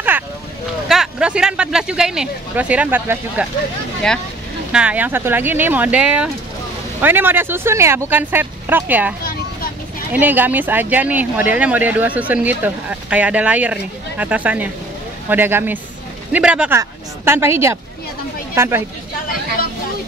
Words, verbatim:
Kak, Kak, grosiran empat belas juga ini. Grosiran empat belas juga. Ya. Nah, yang satu lagi nih model. Oh, ini model susun ya, bukan set rok ya. Ini gamis aja nih, modelnya model dua susun gitu. Kayak ada layer nih atasannya. Model gamis. Ini berapa, Kak? Tanpa hijab? Iya, tanpa hijab. Tanpa hijab.